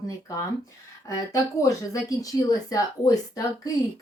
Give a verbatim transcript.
Також закінчилося ось такий